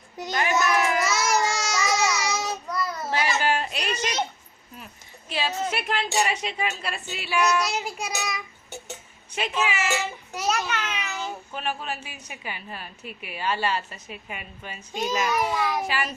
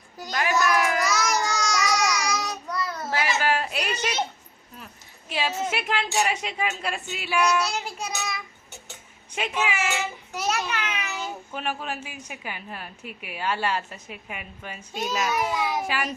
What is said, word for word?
Bye bye bye bye. ए शेक शेक hand करा, शेक hand करा श्रीला. शेक hand. कोणा कोणा तीन शेक हँड. हा ठीक आहे, आला आता शेक हँड पण श्रीला. शांत